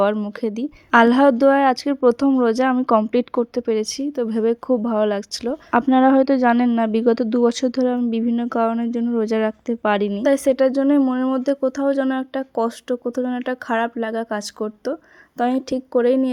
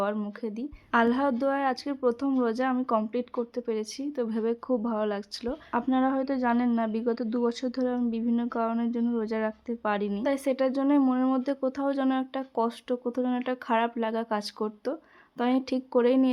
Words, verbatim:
বাবার মুখে দিই। আল্লাহর দোয়ায় আজকের প্রথম রোজা আমি কমপ্লিট করতে পেরেছি, তো ভেবে খুব ভালো লাগছিল। আপনারা হয়তো জানেন না, বিগত দু বছর ধরে আমি বিভিন্ন কারণের জন্য রোজা রাখতে পারিনি, তাই সেটার জন্য মনের মধ্যে কোথাও যেন একটা কষ্ট, কোথাও যেন একটা খারাপ লাগা কাজ করতো। তো আমি ঠিক করেই নিয়ে